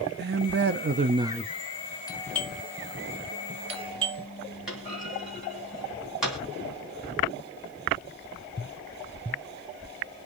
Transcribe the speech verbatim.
and that other knife.